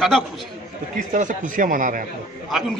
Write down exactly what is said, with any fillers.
ज़्यादा खुश है। तो किस तरह से खुशियाँ मना रहे हैं आप लोग? आप